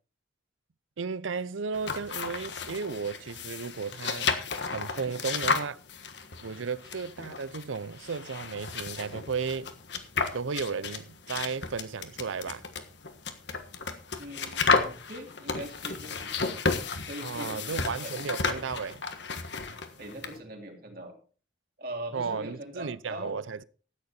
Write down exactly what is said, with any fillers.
应该是咯，这样因为因为我其实如果它很轰动的话，我觉得各大的这种社交媒体应该都会都会有人在分享出来吧。嗯，应该是。哦，就完全没有看到哎。哎，那个真的没有看到。呃，哦，是你讲我才。